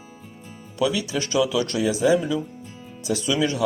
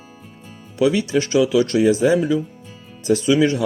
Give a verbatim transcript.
Повітря, що оточує землю, – це суміш